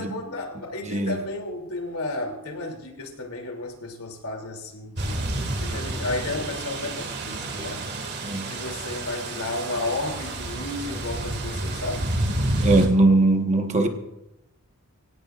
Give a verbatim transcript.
botar- E tem de... também um- tem uma, tem umas dicas também que algumas pessoas fazem assim. A ideia do pessoal até de você imaginar uma orbe de luz em volta de você, sabe? É, não, não tô...